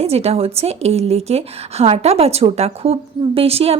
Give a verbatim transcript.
যেটা হচ্ছে এই লেকে হাঁটা বা ছোটা, খুব বেশি